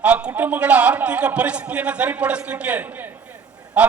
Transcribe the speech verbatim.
ಆ ಕುಟುಂಬಗಳ ಆರ್ಥಿಕ ಪರಿಸ್ಥಿತಿಯನ್ನು ಸರಿಪಡಿಸಲಿಕ್ಕೆ, ಆ